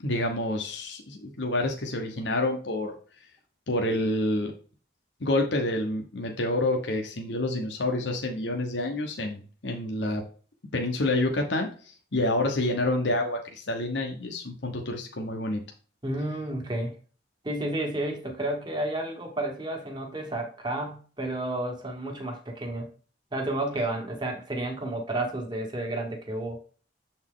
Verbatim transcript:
digamos, lugares que se originaron por, por el golpe del meteoro que extinguió los dinosaurios hace millones de años en, en la península de Yucatán, y ahora se llenaron de agua cristalina y es un punto turístico muy bonito. Mm, ok. Sí, sí, sí, sí, he visto. Creo que hay algo parecido a cenotes acá, pero son mucho más pequeños. No, supongo que van, o sea, serían como trazos de ese grande que hubo.